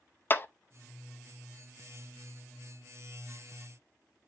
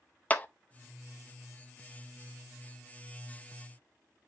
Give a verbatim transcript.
(no speech)